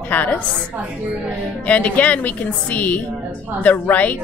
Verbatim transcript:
Hattis. And again, we can see the right